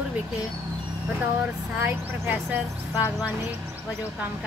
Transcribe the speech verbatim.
ਵਿਖੇ ਬਤੌਰ ਸਹਾਇਕ ਪ੍ਰੋਫੈਸਰ ਬਾਗਵਾਨੀ ਵਜੋਂ ਕੰਮ